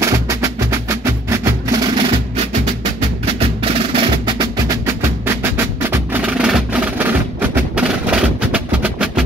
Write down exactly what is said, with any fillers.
(no speech)